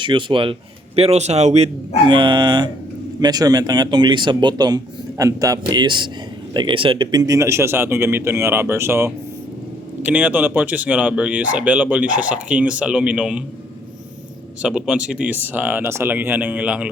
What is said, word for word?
usual. Pero sa width nga measurement ang atong list sa bottom and top is like I said, depende na siya sa atong gamiton nga rubber. So kini nga atong na-purchase nga rubber is available din siya sa King's Aluminum sa Butuan City is uh, nasa langihan ng ilang